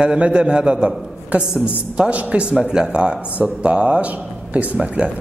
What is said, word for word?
هذا مادام هذا ضرب، قسم ستطاش قسمة ثلاثة، ستطاش قسمة ثلاثة.